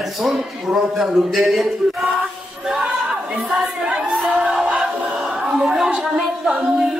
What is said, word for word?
Son Corentin nous derrière. On ne mange jamais comme nous.